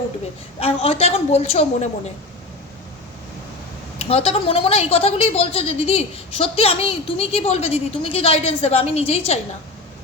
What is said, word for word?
উঠবে। হয়তো এখন বলছো মনে মনে, হয়তো এখন মনে মনে এই কথাগুলিই বলছো যে দিদি সত্যি আমি, তুমি কি বলবে দিদি, তুমি কি গাইডেন্স দেবে, আমি নিজেই চাই না।